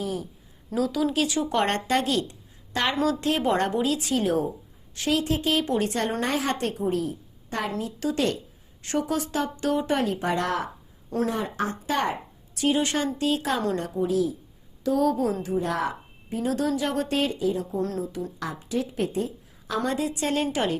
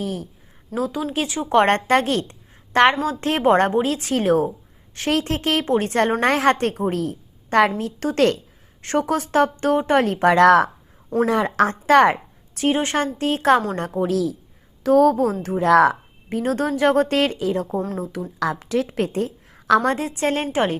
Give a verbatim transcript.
নতুন কিছু করার তাগিদ তার মধ্যে বরাবরই ছিল। সেই থেকেই পরিচালনায় হাতেখড়ি। তার মৃত্যুতে শোকস্তব্ধ টলিপাড়া। ওনার আত্মার চিরশান্তি কামনা করি। তো বন্ধুরা, বিনোদন জগতের এরকম নতুন আপডেট পেতে আমাদের চ্যানেল টলি